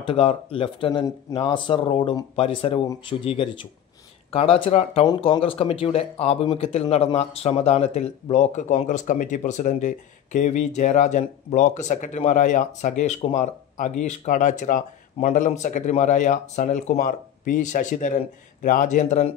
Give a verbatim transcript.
നാട്ടുകാർ ലഫ്റ്റനന്റ് നാസർ റോഡും പരിസരവും ശുചീകരിച്ചു. കാടാച്ചിറ ടൗൺ കോൺഗ്രസ് കമ്മിറ്റിയുടെ ആഭിമുഖ്യത്തിൽ നടന്ന ശ്രമദാനത്തിൽ block Congress committee president K V Jayarajan, block സെക്രട്ടറിമാരായ സകേഷ് കുമാർ, അഗീഷ് കാടാച്ചിറ, മണ്ഡലം സെക്രട്ടറിമാരായ സനൽകുമാർ, പി ശശിധരൻ, രാജേന്ദ്രൻ